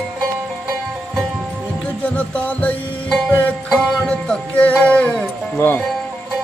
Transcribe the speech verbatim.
ਇੱਕ ਜਨਤਾ ਲਈ ਵੇਖਣ ਤੱਕੇ ਵਾਹ